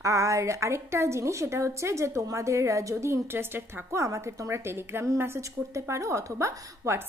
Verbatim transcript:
আর আরেকটা জিনিস সেটা হচ্ছে যে তোমাদের যদি ইন্টারেস্টেড থাকো আমাকে তোমরা টেলিগ্রামে মেসেজ করতে পারো অথবা হোয়াটসঅ্যাপ